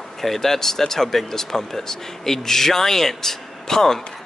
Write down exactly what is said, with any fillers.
Okay, that's, that's how big this pump is. A giant pump